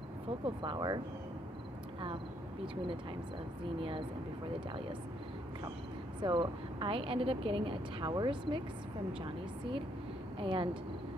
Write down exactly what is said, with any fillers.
focal flower uh, between the times of zinnias and before the dahlias come. So I ended up getting a Towers mix from Johnny's Seed, and